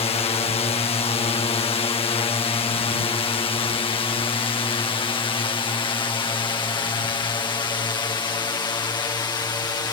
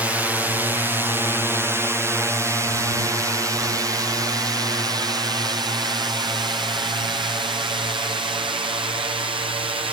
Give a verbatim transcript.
(no speech)